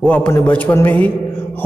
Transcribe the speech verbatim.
वो अपने बचपन में ही